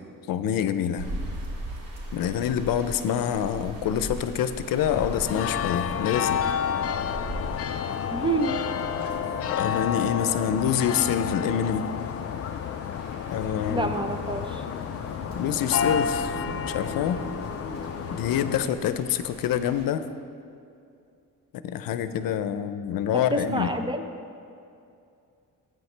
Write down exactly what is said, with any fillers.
أغنية جميلة من الأغاني اللي بقعد أسمعها كل فترة كده أفتكرها أقعد أسمعها شوية لازم. أغاني إيه مثلا؟ لوزي يورسيلف الإمينيم. لا معرفهاش. لوزي يورسيلف مش عارفها؟ دي هي الدخلة بتاعتها موسيقى كده جامدة، يعني حاجة كده من روعة بتسمع يعني. أدل؟